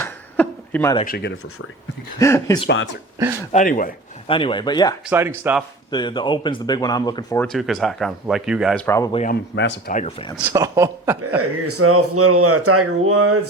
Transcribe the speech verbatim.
He might actually get it for free. He's sponsored. Anyway, anyway, but yeah, exciting stuff. The the Open's the big one I'm looking forward to because, heck, I'm like you guys probably. I'm a massive Tiger fan. So yeah, get yourself a little uh, Tiger Woods.